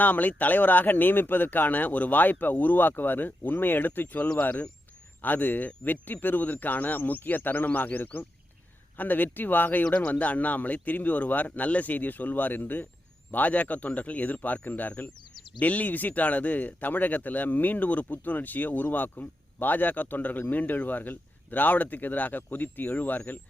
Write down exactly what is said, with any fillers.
அண்ணாமலை தலைவராக நியமிப்பதற்கான ஒரு வாய்ப்பை உருவாக்குவார், உண்மையை எடுத்து சொல்வார். அது வெற்றி பெறுவதற்கான முக்கிய தருணமாக இருக்கும். அந்த வெற்றி வாகையுடன் வந்து அண்ணாமலை திரும்பி வருவார், நல்ல செய்தியை சொல்வார் என்று பாஜக தொண்டர்கள் எதிர்பார்க்கின்றார்கள். டெல்லி விசிட்டானது தமிழகத்தில் மீண்டும் ஒரு புத்துணர்ச்சியை உருவாக்கும். பாஜக தொண்டர்கள் மீண்டு எழுவார்கள், திராவிடத்துக்கு எதிராக கொதித்து எழுவார்கள்.